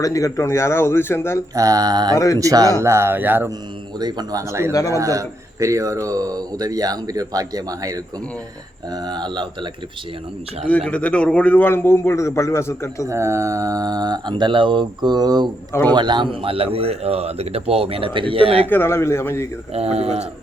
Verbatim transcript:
உடைஞ்சு கட்டணும். யாராவது உதவி செய்தால் இன்ஷா அல்லாஹ் யாரும் உதவி பண்ணுவாங்களா? பெரிய ஒரு உதவியாகவும் பெரிய ஒரு பாக்கியமாக இருக்கும். அல்லாஹ் தஆலா கிருபை செய்யணும். கிட்டத்தட்ட ஒரு கோடி ரூபாயும் போகும் போல் இருக்கு பள்ளிவாசல் கட்டுறது. அந்த அளவுக்கு போகலாம் அல்லது அதுக்கிட்ட போகும். ஏன்னா பெரிய ஏக்கர் அளவில் அமைஞ்சிருக்கு.